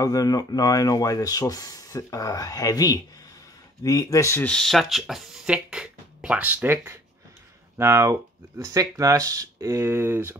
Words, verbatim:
Now, now I know why they're so th uh, heavy. The, this is such a thick plastic. Now, the thickness is